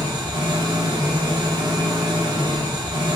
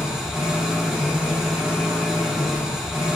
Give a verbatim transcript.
(no speech)